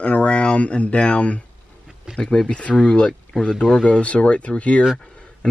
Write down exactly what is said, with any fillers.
and around and down, like maybe through like where the door goes, so right through here.